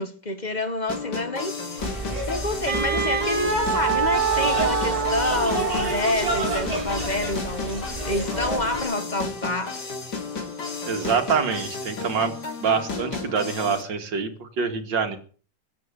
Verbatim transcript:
Porque querendo ou não, assim, não é nem preconceito, mas assim, é porque a gente já sabe, né? Que tem aquela questão, mulheres, né, favela, então, eles estão lá para assaltar. Exatamente, tem que tomar bastante cuidado em relação a isso aí, porque o Rio de Janeiro